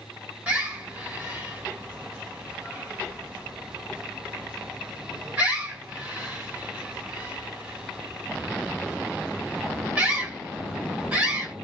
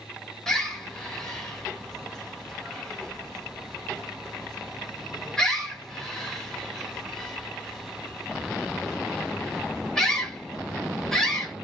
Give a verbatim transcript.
(no speech)